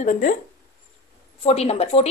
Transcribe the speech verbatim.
வந்து fourteen number fourteen